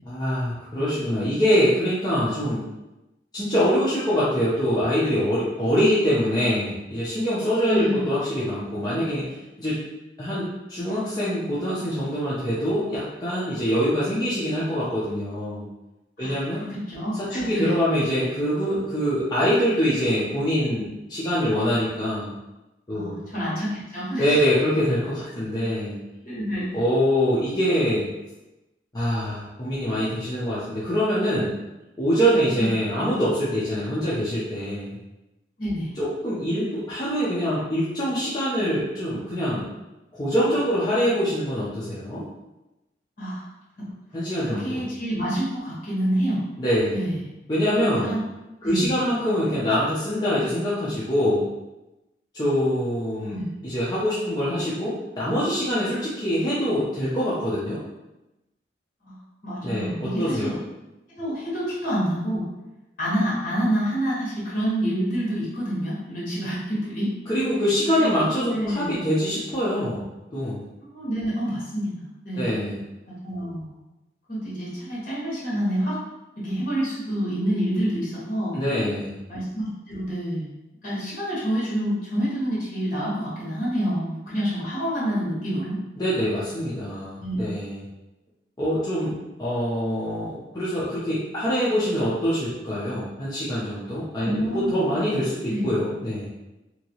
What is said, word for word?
아 그러시구나. 이게 그러니까 좀 진짜 어려우실 것 같아요. 또 아이들이 어리 어리기 때문에 이제 신경 써 줘야 될 것도 음. 확실히 많고 만약에 이제 한 중학생, 고등학생 정도만 돼도 약간 이제 여유가 생기시긴 할 것 같거든요. 왜냐하면 그렇겠죠. 사춘기 들어가면 이제 그분 그 아이들도 이제 본인 시간을 원하니까 또 어 절 안 찾겠죠. 네네 그렇게 될 것 같은데 네네. 어 이게 아 고민이 많이 되시는 것 같은데 그러면은 오전에 네. 이제 아무도 없을 때 있잖아요, 혼자 계실 때. 네네. 쪼끔 일부 하루에 그냥 일정 시간을 좀 그냥 고정적으로 할애해 보시는 건 어떠세요? 아 그 한 시간 그게 정도. 제일 맞을 것 같기는 해요. 네. 네. 왜냐하면 한 '그 네. 시간만큼은 그냥 나한테 쓴다.' 이제 생각하시고 좀 네. 이제 하고 싶은 걸 하시고 나머지 시간에 솔직히 해도 될 것 같거든요. 아 네. 맞아요. 이게 사실 어떠세요? 해도 해도 티도 안 나고 안 하 안 하나 하나 사실 그런 일들도 있거든요, 이런 집안 일들이. 그리고 그 시간에 근데 맞춰서 또 네. 하게 되지 싶어요 또. 어 네네. 어 맞습니다. 네. 네. 맞아요. 그것도 이제 차라리 짧은 시간 안에 확 이렇게 해 버릴 수도 있는 일들도 있어서 네. 말씀하신 대로 네 그러니까 시간을 정해 주는 정해 두는 게 제일 나을 것 같기는 하네요. 뭐 그냥 정말 학원 간다는 느낌으로. 네네. 맞습니다. 네. 네. 어 좀 어 그래서 그렇게 할애해 보시면 어떠실까요? 한 시간 정도? 아니면 뭐 더 오 많이 될 수도 네. 있고요. 네.